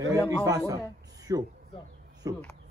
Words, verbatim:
Ich Wasser. So. So.